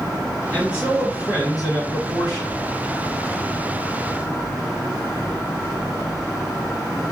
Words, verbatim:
and so are friends in a proportion.